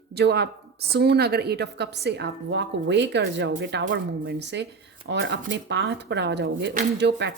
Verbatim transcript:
जो आप सून अगर एट ऑफ कप से आप वॉक अवे कर जाओगे टावर मूवमेंट से और अपने पाथ पर आ जाओगे, उन जो पैट